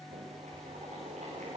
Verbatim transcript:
(no speech)